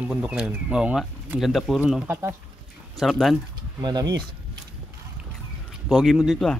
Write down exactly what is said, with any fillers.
Bundok na yun. Oo nga, ang ganda puro no. Katas. Sarap dan. Manamis. Pogi mo dito ah.